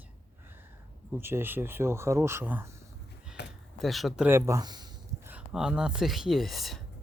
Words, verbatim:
Куча ще всього хорошого. Те, що треба. А на цих є.